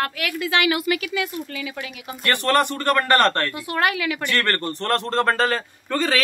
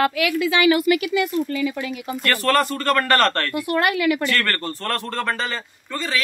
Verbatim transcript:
आप एक डिजाइन है उसमें कितने सूट लेने पड़ेंगे? कम से ये सोलह सूट का बंडल आता है। तो सोलह ही लेने पड़ेंगे? जी बिल्कुल, सोलह सूट का बंडल है, क्योंकि